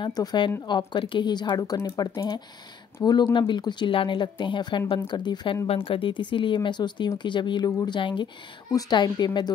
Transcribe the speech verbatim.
तो fan of करके ही झाड़ू करने पड़ते हैं। वो लोग ना बिल्कुल चिल्लाने लगते हैं, फ़ैन बंद कर दी फ़ैन बंद कर दी। इसीलिए मैं सोचती हूँ कि जब ये लोग उठ जाएंगे उस टाइम पे मैं